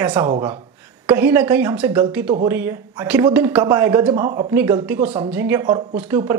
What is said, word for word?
ऐसा होगा। कहीं ना कहीं हमसे गलती तो हो रही है। आखिर वो दिन कब आएगा जब हम अपनी गलती को समझेंगे और उसके ऊपर